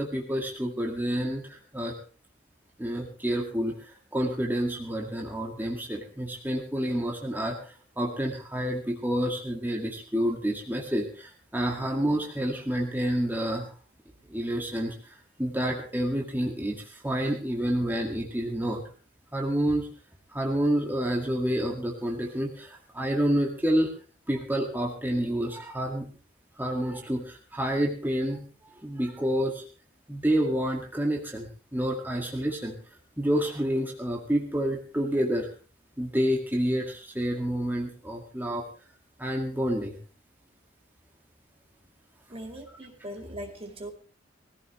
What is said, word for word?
people to present a uh, careful, confidence version of themselves. Means painful emotions are often hide because they dispute this message. Uh, hormones helps maintain the illusions that everything is fine even when it is not. Hormones, hormones uh, as a way of the context. Means ironical people often use horm- hormones to hide pain because they want connection, not isolation. Jokes brings uh, people together. They create shared moments of love and bonding. Many people like a joke